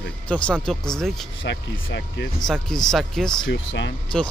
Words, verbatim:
to'qson to'qqizlik sakkiz sakkiz sakkiz sakkiz to'qson